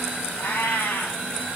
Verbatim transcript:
(no speech)